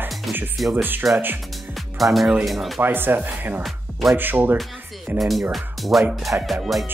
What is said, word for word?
You should feel this stretch primarily in our bicep, in our right shoulder, and then your right pec, that right